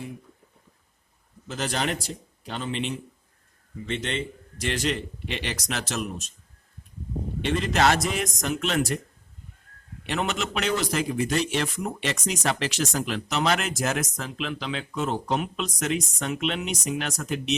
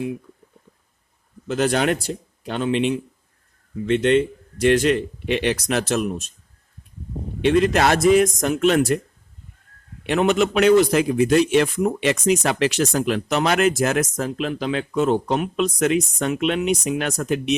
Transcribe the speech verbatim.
બધા જાણે જ છે કે આનો મિનિંગ વિધેય જે છે એ એક્સના ચલનું છે. એવી રીતે આ જે સંકલન છે એનો મતલબ પણ એવો જ થાય કે વિધેય એફનું એક્સની સાપેક્ષે સંકલન. તમારે જ્યારે સંકલન તમે કરો કમ્પલસરી સંકલનની સંજ્ઞા સાથે ડી